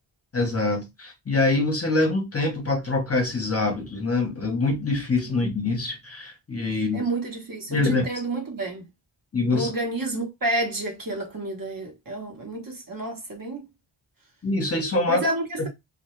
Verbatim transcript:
Exato. E aí você leva um tempo para trocar esses hábitos, né? É muito difícil no início. E É aí, muito difícil, eu te entendo muito bem. e O você, organismo pede aquela comida, é, é, um- é muito, é- nossa, é bem... isso aí Mas somado, é uma questão.